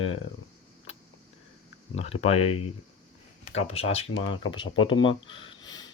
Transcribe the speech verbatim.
ε, να χτυπάει κάπως άσχημα, κάπως απότομα.